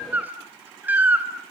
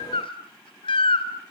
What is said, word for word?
(no speech)